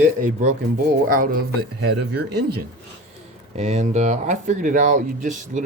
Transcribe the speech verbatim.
get a broken bowl out of the head of your engine. And uh, I figured it out. You just literally